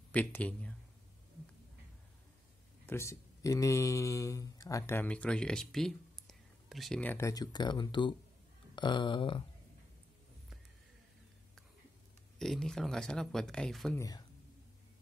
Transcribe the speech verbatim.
P D-nya. Terus ini ada micro U S B. Terus ini ada juga untuk uh, ini kalau nggak salah buat iPhone ya.